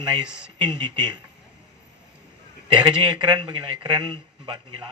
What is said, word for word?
nice in detail. Dia kerja ekran bagi ekran buat